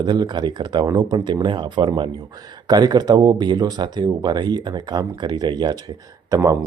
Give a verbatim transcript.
બદલ કાર્યકર્તાઓનો પણ તેમણે આભાર માન્યો. કાર્યકર્તાઓ બીએલઓ સાથે ઊભા રહી અને કામ કરી રહ્યા છે. તમામ